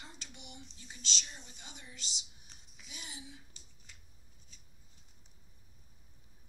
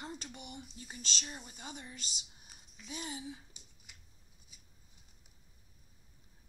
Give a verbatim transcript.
comfortable, you can share it with others, then